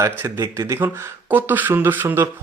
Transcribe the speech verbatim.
লাগছে দেখতে। দেখুন কত সুন্দর সুন্দর